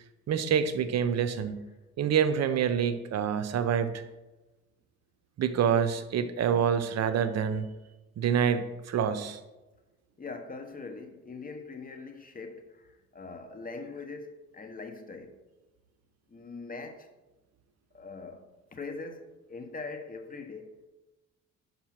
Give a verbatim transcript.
Mistakes became lesson. Indian Premier League uh, survived because it evolves rather than denied flaws. Yeah, culturally, Indian Premier League shaped uh, languages and lifestyle. Match uh, phrases entire every day